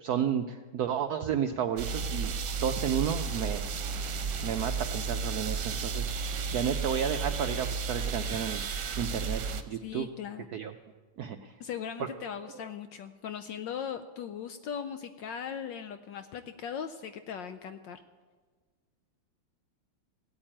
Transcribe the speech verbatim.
son dos de mis favoritos y dos en uno me, me mata pensar solo en eso. Entonces, Janet, te voy a dejar para ir a buscar esta canción en internet, YouTube, sí, claro. qué sé yo. Seguramente Por... te va a gustar mucho. Conociendo tu gusto musical en lo que me has platicado, sé que te va a encantar.